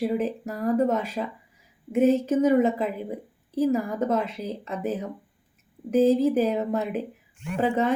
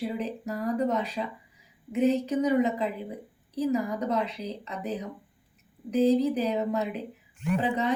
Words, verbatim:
മനുഷ്യരുടെ നാദഭാഷ ഗ്രഹിക്കുന്നതിനുള്ള കഴിവ്. ഈ നാദഭാഷയെ അദ്ദേഹം ദേവീദേവന്മാരുടെ പ്രകാശ